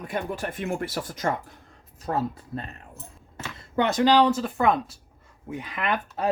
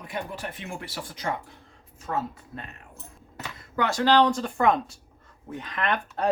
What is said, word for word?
Okay, we've got to take a few more bits off the trap. Front now. Right, so now onto the front. We have a